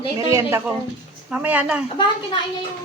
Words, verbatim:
Merienda ko. Mamaya na. Abahan, kinain niya yung